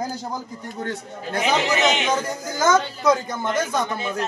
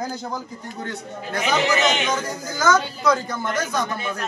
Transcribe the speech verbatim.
Neşebal categories. Nezam bada flor dendilla, tori kamade zatam bade.